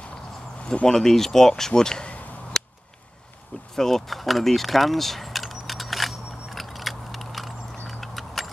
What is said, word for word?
that one of these blocks would would fill up one of these cans.